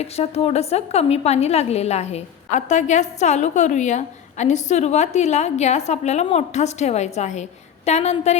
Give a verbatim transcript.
पेक्षा थोडंसं कमी पाणी लागलेलं आहे. आता गॅस चालू करूया आणि सुरुवातीला गॅस आपल्याला मोठाच ठेवायचा आहे. त्यानंतर